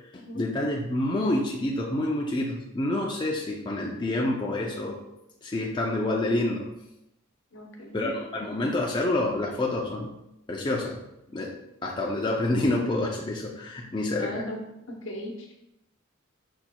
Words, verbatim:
Detalles muy chiquitos, muy, muy chiquitos. No sé si con el tiempo eso sigue estando igual de lindo, pero al, al momento de hacerlo, las fotos son preciosas. De- hasta donde yo aprendí no puedo hacer eso, ni cerca. Ok.